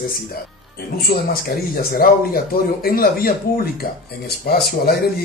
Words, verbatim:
necesidad. El uso de mascarilla será obligatorio en la vía pública, en espacio al aire libre.